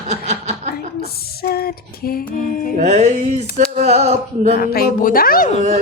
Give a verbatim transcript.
I'm sad kid. Ay, sarap ng Kay Budang.